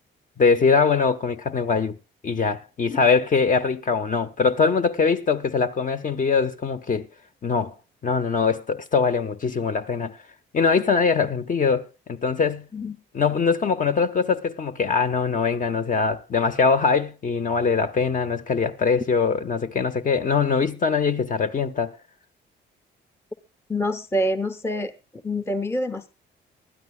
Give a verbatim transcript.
de decir, ah, bueno, comí carne guayu y ya, y saber que es rica o no. Pero todo el mundo que he visto que se la come así en videos es como que, no, no, no, no, esto, esto vale muchísimo la pena. Y no he visto a nadie arrepentido. Entonces, no, no es como con otras cosas que es como que, ah, no, no vengan, o sea, demasiado hype y no vale la pena, no es calidad-precio, no sé qué, no sé qué. No, no he visto a nadie que se arrepienta. No sé, no sé, te envidio demasiado.